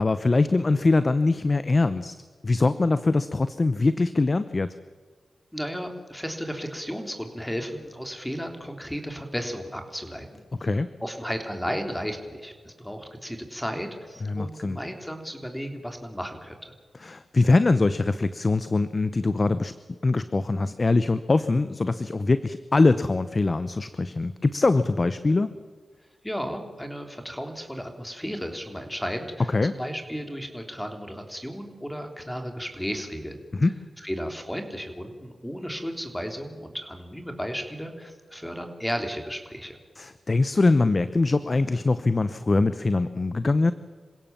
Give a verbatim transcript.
Aber vielleicht nimmt man Fehler dann nicht mehr ernst. Wie sorgt man dafür, dass trotzdem wirklich gelernt wird? Naja, feste Reflexionsrunden helfen, aus Fehlern konkrete Verbesserungen abzuleiten. Okay, Offenheit allein reicht nicht. Es braucht gezielte Zeit, ja, macht um Sinn. gemeinsam zu überlegen, was man machen könnte. Wie werden denn solche Reflexionsrunden, die du gerade bes- angesprochen hast, ehrlich und offen, sodass sich auch wirklich alle trauen, Fehler anzusprechen? Gibt es da gute Beispiele? Ja, eine vertrauensvolle Atmosphäre ist schon mal entscheidend, Okay. zum Beispiel durch neutrale Moderation oder klare Gesprächsregeln. Mhm. Fehlerfreundliche Runden ohne Schuldzuweisung und anonyme Beispiele fördern ehrliche Gespräche. Denkst du denn, man merkt im Job eigentlich noch, wie man früher mit Fehlern umgegangen ist?